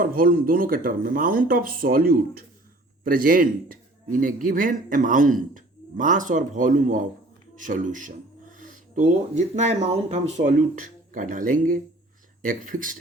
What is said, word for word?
और वॉल्यूम दोनों के term, amount of solute present in A given amount, मास और वॉल्यूम ऑफ सॉल्यूशन। तो जितना अमाउंट हम सॉल्यूट का डालेंगे एक फिक्स्ड